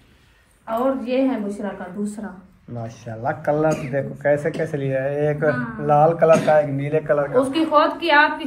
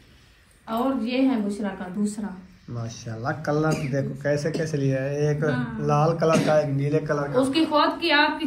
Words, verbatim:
और ये है बुशरा का दूसरा। माशाल्लाह कलर देखो कैसे कैसे लिया है, एक हाँ। लाल कलर का, एक नीले कलर का। उसकी खुद की आपकी